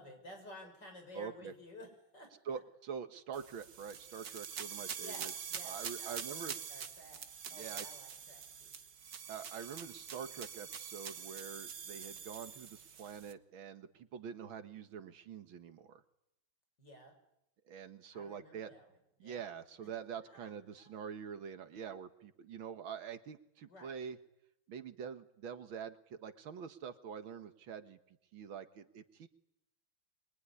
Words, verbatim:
That's why I'm kind of there okay. with you. so, so Star Trek, right? Star Trek's one of my favorites. Yes, yes, I, I remember. Oh, yeah, I, uh, I remember the Star Trek episode where they had gone to this planet and the people didn't know how to use their machines anymore. Yeah. And so, I like that. that. Yeah, so that that's kind of the scenario you're laying out. Yeah, where people, you know, I, I think to right. play. Maybe dev, devil's advocate, like some of the stuff though I learned with ChatGPT, like it, it teaches